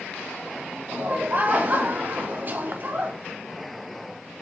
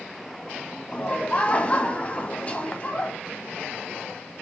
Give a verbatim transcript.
(no speech)